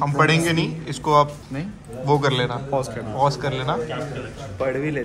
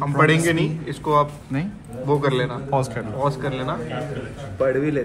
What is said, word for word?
हम पढ़ेंगे नहीं इसको, आप नहीं वो कर लेना, पॉज करना, पॉज कर लेना, पढ़ भी ले।